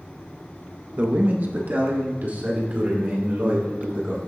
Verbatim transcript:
The women's battalion decided to remain loyal to the god.